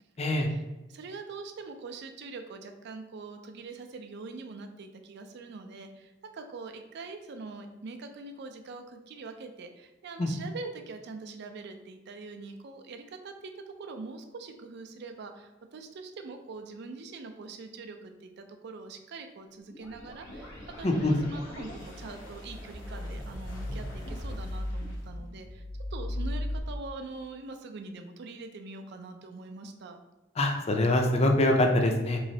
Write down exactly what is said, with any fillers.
ええ。それがどうしてもこう集中力を若干こう途切れさせる要因にもなっていた気がするので、なんかこう一回その明確にこう時間をくっきり分けて、で、あの調うん。べる時はちゃんと調べるっていったように、こうやり方っていったところをもう少し工夫すれば、私としてもこう自分自身のこう集中力っていったところをしっかりこう続けながら、またあのスうんうん。マートフォンともちゃんといい距離感であの向き合っていけそうだなと思ったので、ちょっとそのやり方はあの今すぐにでも取り入れてみようかなと思いました。あ、それはすごく良かったですね。